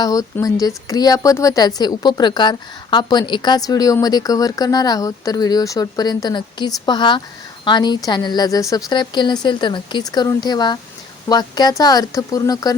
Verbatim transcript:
आहोत, म्हणजेच क्रियापद व त्याचे उपप्रकार आपण एकाच व्हिडिओमध्ये कव्हर करणार आहोत। तर व्हिडिओ शेवटपर्यंत नक्कीच पहा आणि चॅनलला जर सबस्क्राइब केले नसेल तर नक्कीच करून ठेवा। वाक्याचा अर्थ पूर्ण कर